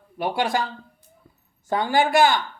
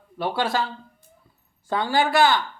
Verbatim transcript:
लवकर सांग. सांगणार का?